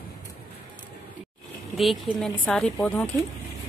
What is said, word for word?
देखिए मैंने सारे पौधों की